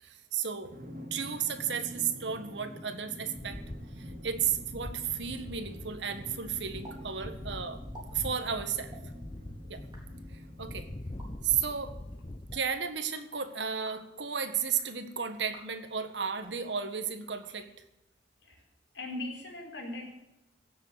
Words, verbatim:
So true success is not what others expect. It's what feel meaningful and fulfilling our uh, for ourselves. Yeah. Okay. So can a mission co- uh, coexist with contentment, or are they always in conflict? Ambition and content.